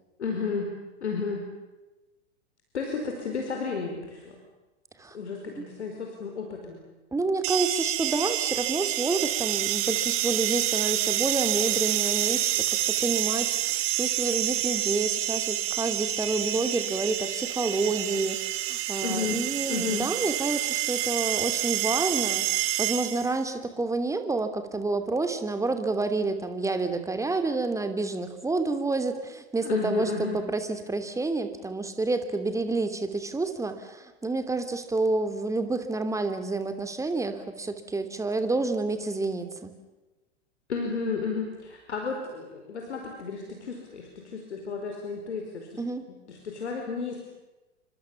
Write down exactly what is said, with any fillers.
Мгм, мгм. То есть это тебе со временем пришло? Уже с каким-то своим собственным опытом? Ну, мне кажется, что да, все равно с возрастом большинство людей становятся более мудрыми, они учатся как-то понимать чувства других людей. Сейчас вот каждый второй блогер говорит о психологии. А, Мгм, И да, мгм. мне кажется, что это очень важно. Возможно, раньше такого не было, как-то было проще. Наоборот, говорили там ябеда-корябеда, на обиженных воду возят, вместо Мгм, того, чтобы мгм. попросить прощения, потому что редко берегли чьи-то чувства. Но мне кажется, что в любых нормальных взаимоотношениях все-таки человек должен уметь извиниться. Мгм, мгм. А вот, м, вот смотри, ты говоришь, ты чувствуешь, ты чувствуешь, полагаешься на интуицию, что, Мгм. что человек не